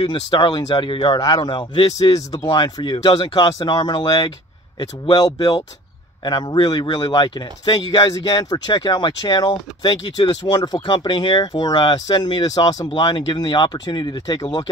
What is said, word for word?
shooting the starlings out of your yard. I don't know. This is the blind for you. Doesn't cost an arm and a leg. It's well built, and I'm really, really liking it. Thank you guys again for checking out my channel. Thank you to this wonderful company here for uh, sending me this awesome blind and giving me the opportunity to take a look at it.